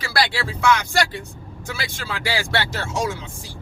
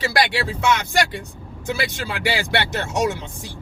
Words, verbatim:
looking back every five seconds to make sure my dad's back there holding my seat.